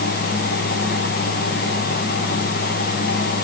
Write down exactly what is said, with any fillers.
(no speech)